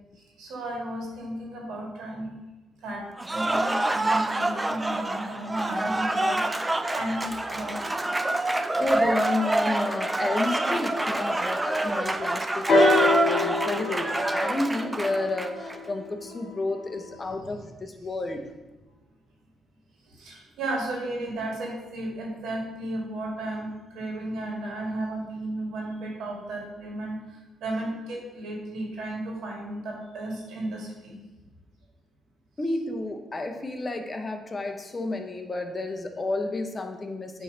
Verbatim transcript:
So I was thinking about trying that uh, trying something new and uh, trying uh, Oh, going on uh, Elm Street. Yeah, that's my last weekend trip was incredible. Apparently, their uh, tonkatsu broth is out of this world. Yeah, so really that's ex- exactly what I'm craving, and I have been one bit of the ramen ramen kick lately, trying to find the best in the city. Me too. I feel like I have tried so many, but there is always something missing.